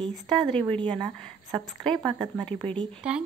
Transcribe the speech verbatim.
ಇಷ್ಟ ಆದರೆ ವಿಡಿಯೋನ ಸಬ್ಸ್ಕ್ರೈಬ್ ಆಗೋದು ಮರಿಬೇಡಿ. ಥ್ಯಾಂಕ್